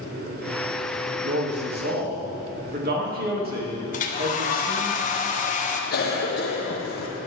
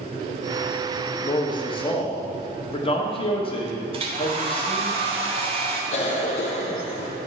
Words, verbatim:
Lord is resolved. For Don Quixote, as you see,